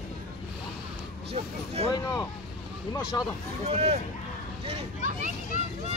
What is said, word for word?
Спокойно. Имаш Адам.